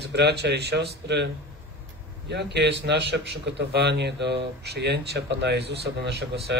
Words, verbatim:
Bracia i siostry, jakie jest nasze przygotowanie do przyjęcia Pana Jezusa do naszego serca?